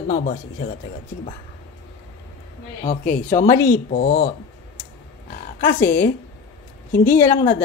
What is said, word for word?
Mga bossing, sagot, sagot. Sige ba? Okay, so mali po. Uh, kasi, hindi niya lang nadala